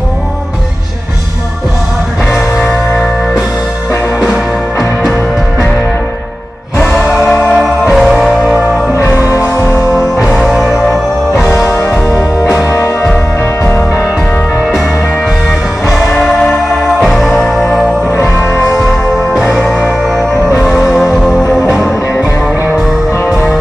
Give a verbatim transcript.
(no speech)